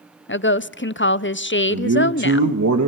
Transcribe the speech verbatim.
A ghost can call his shade his own now.